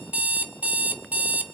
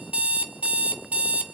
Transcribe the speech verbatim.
(no speech)